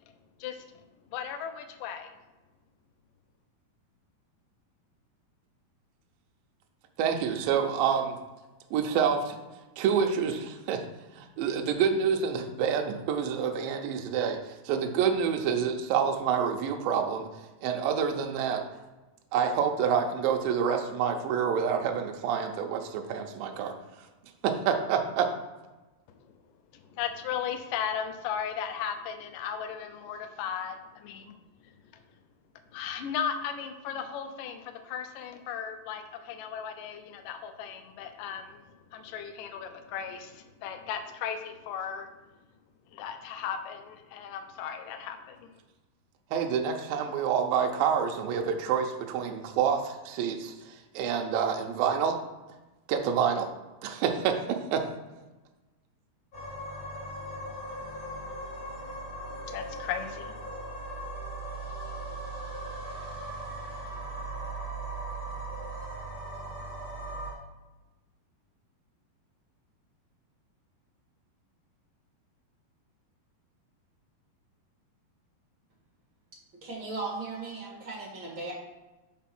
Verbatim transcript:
Just whatever which way. Thank you. So um, we've solved two issues, the good news and the bad news of Andy's day. So the good news is it solves my review problem. And other than that, I hope that I can go through the rest of my career without having a client that wets their pants in my car. That's really sad. I'm sorry that happened, and I would have been mortified. I mean, not, I mean, for the whole thing, for the person, for like, okay, now what do I do? You know, that whole thing. But um, I'm sure you handled it with grace. But that's crazy for that to happen, and I'm sorry that happened. Hey, the next time we all buy cars and we have a choice between cloth seats and, uh, and vinyl, get the vinyl. That's crazy. Can you all hear me? I'm kind of in a bad